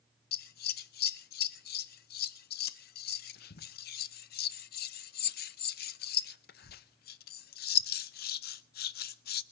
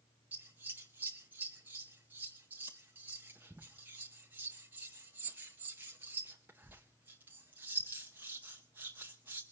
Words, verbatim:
(no speech)